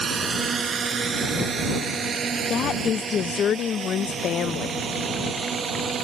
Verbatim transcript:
That is deserting one's family.